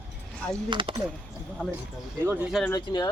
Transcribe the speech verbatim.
ఇదిగో చూసారు ఎన్ని వచ్చినాయో.